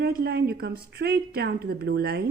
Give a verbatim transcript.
red line, you come straight down to the blue line.